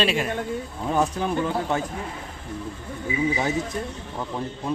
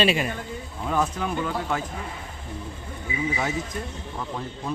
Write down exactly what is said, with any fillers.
এখানে আমরা আসছিলাম বলাকে গাইছিল এই রুমে গাই দিচ্ছে ফোন